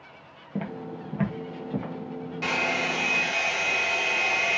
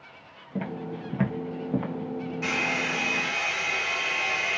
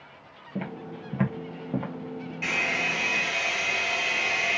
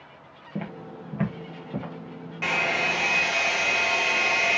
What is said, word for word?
(no speech)